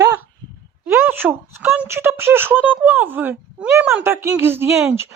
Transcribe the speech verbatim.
Jasiu, skąd ci to przyszło do głowy? Nie mam takich zdjęć.